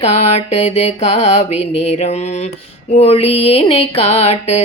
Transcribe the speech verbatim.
காட்டுது காவி நிறம் ஒளியினை காட்டு